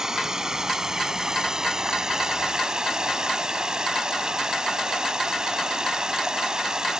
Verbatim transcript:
(no speech)